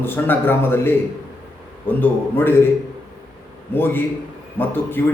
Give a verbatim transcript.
ಒಂದು ಸಣ್ಣ ಗ್ರಾಮದಲ್ಲಿ ಒಂದು ನೋಡಿದಿರಿ ಮೂಗಿ ಮತ್ತು ಕಿವಿಡಿ